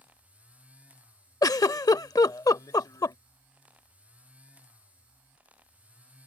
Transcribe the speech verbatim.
uh,